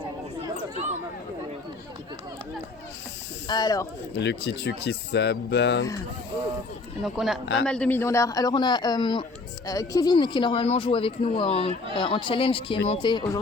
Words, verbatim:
Alors. Le Kitu qui sab. Donc on a ah. pas mal de millions d'art. Alors on a euh, Kevin qui normalement joue avec nous en, euh, en challenge qui est oui. monté aujourd'hui.